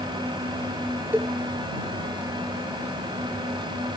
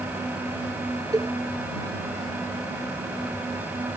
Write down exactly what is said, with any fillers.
(no speech)